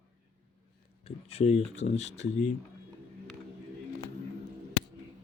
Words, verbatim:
Şöyle yakınlaştırayım.